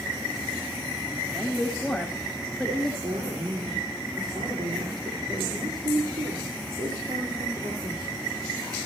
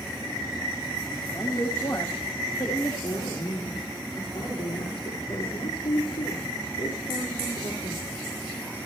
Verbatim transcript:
And lukewarm. Put in the food and the following after. Which one comes up with